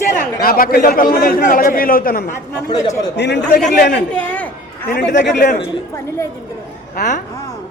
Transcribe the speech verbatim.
నా పక్కన పిల్లలు తెలిసిన అలాగే ఫీల్ అవుతానమ్మా. నేను ఇంటి దగ్గర లేనండి, నేను ఇంటి దగ్గర లేను.